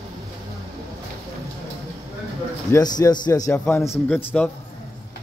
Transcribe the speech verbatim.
Yes, yes, yes. Y'all finding some good stuff?